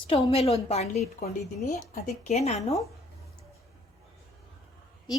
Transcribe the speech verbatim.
Stove ಮೇಲೆ ಒಂದು ಬಾಣಲಿ ಇಟ್ಕೊಂಡಿದ್ದೀನಿ. ಅದಕ್ಕೆ ನಾನು ಈ